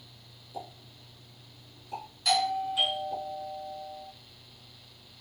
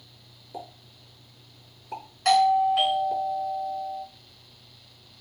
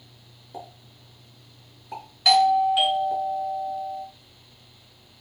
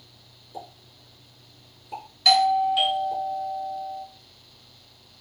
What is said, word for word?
(no speech)